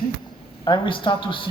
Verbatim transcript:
And we start to see